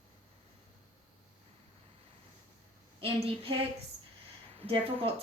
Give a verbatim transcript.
indie picks, difficult